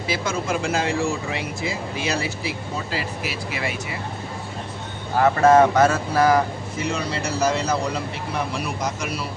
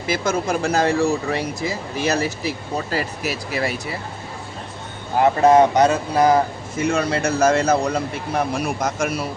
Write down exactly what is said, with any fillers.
Paper ઉપર બનાવેલું drawing છે, રિયલિસ્ટિક પોર્ટ્રેટ સ્કેચ કહેવાય છે. આપણા ભારતના સિલ્વર મેડલ લાવેલા ઓલિમ્પિકમાં મનુ ભાકરનું